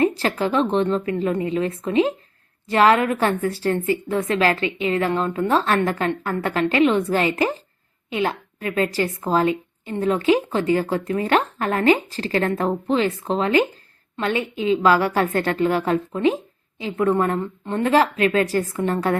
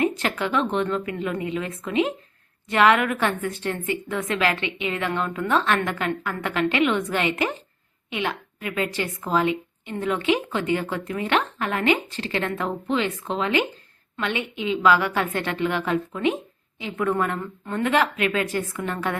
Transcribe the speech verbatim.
చక్కగా గోధుమ పిండిలో నీళ్ళు వేసుకొని జారుడు కన్సిస్టెన్సీ దోశ బ్యాటరీ ఏ విధంగా ఉంటుందో అంతకం అంతకంటే లూజ్గా అయితే ఇలా ప్రిపేర్ చేసుకోవాలి. ఇందులోకి కొద్దిగా కొత్తిమీర అలానే చిటికెడంత ఉప్పు వేసుకోవాలి. మళ్ళీ ఇవి బాగా కలిసేటట్లుగా కలుపుకొని ఇప్పుడు మనం ముందుగా ప్రిపేర్ చేసుకున్నాం కదా